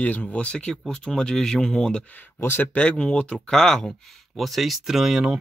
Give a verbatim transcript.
mesmo. Você que costuma dirigir um Honda, você pega um outro carro, você estranha, não